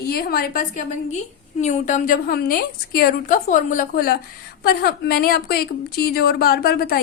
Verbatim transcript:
ये हमारे पास क्या बनेगी, न्यू टर्म, जब हमने स्क्वायर रूट का फॉर्मूला खोला। पर हम मैंने आपको एक चीज और बार बार बताई